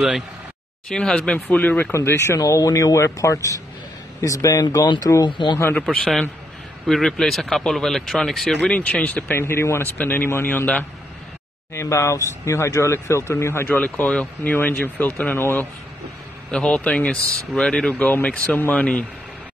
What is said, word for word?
The machine has been fully reconditioned. All new wear parts has been gone through one hundred percent. We replaced a couple of electronics here. We didn't change the paint. He didn't want to spend any money on that. Hand valves, new hydraulic filter, new hydraulic oil, new engine filter and oil. The whole thing is ready to go make some money.